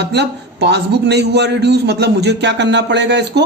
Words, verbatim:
मतलब पासबुक नहीं हुआ रिड्यूस, मतलब मुझे क्या करना पड़ेगा, इसको